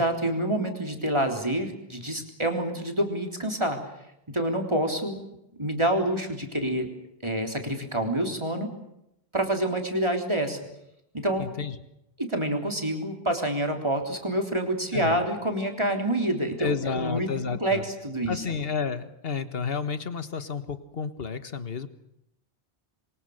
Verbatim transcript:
Exato, e o meu momento de ter lazer, de des é o momento de dormir e descansar. Então eu não posso me dar o luxo de querer, eh, sacrificar o meu sono para fazer uma atividade dessa. Então Entendi. e também não consigo passar em aeroportos com meu frango É. desfiado e com a minha carne moída, então é Exato, muito exato, exato. complexo tudo isso. Assim, é, é, então realmente é uma situação um pouco complexa mesmo.